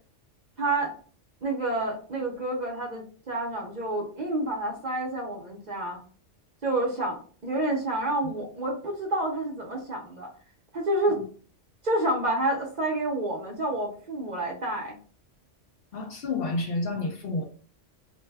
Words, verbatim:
他那个那个哥哥他的家长就硬把他塞在我们家，就想有点想让我，我不知道他是怎么想的，他就是就想把他塞给我们，叫我父母来带。啊，是完全让你父母